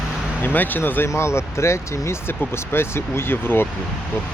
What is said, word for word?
Німеччина займала третє місце по безпеці у Європі. Тобто